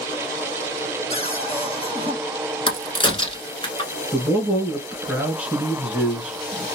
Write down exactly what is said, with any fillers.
The Bobo with the proud city of Ziz.